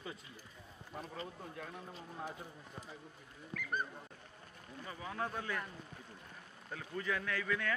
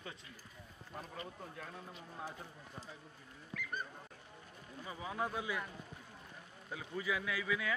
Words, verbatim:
వచ్చింది మన ప్రభుత్వం జగనన్న మమ్మల్ని ఆశీర్వదించాలి. బాగున్నా తల్లి? తల్లి పూజ అన్నీ అయిపోయినాయా?